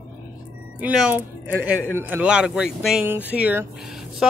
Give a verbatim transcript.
you know, and, and, and a lot of great things here. So